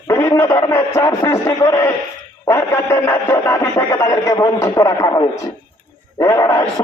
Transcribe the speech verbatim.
বিভিন্ন ধরনের চাপ সৃষ্টি করে ওয়ার্কারদের ন্যায্য দাবি থেকে তাদেরকে বঞ্চিত রাখা হয়েছে। এ লড়াই